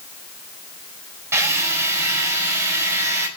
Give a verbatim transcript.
(no speech)